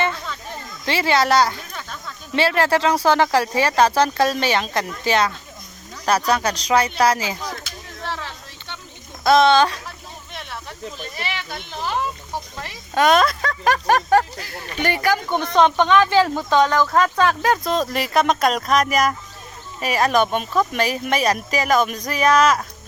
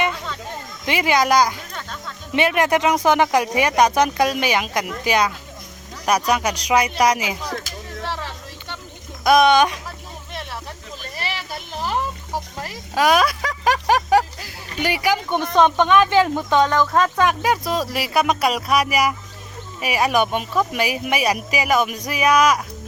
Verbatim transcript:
tui riala mel ria ta tang so na kal the ta chan kal me yang kan tia ta chang kan shrai ta ni ờ lùi cam cùng xòm panga vel mu to lau kha chak ber chu lùi cam kal kha nia e alom om khop mai mai an te la om zuya